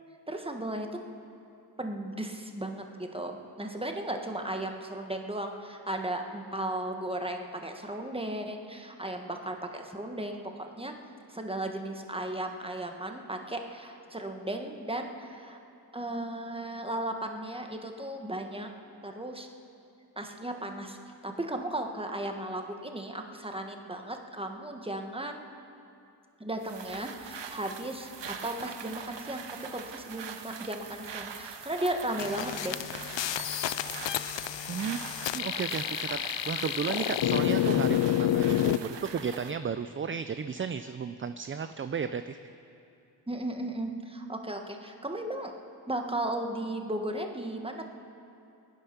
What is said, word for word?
Terus sambalnya tuh pedes banget gitu. Nah sebenarnya dia nggak cuma ayam serundeng doang, ada empal goreng pakai serundeng, ayam bakar pakai serundeng, pokoknya segala jenis ayam-ayaman pakai serundeng dan uh, lalapannya itu tuh banyak, terus nasinya panas. Tapi kamu kalau ke ayam lalagung ini, aku saranin banget kamu jangan datangnya habis atau pas jam makan siang, tapi kalau pas sebelum jam makan siang karena dia rame banget deh. Hmm, oke oke aku catat. Wah kebetulan nih kak, soalnya tuh hari pertama itu kegiatannya baru sore, jadi bisa nih sebelum makan siang aku coba ya berarti. Hmm, hmm, hmm, hmm. Oke oke. Kamu emang bakal di Bogornya di mana?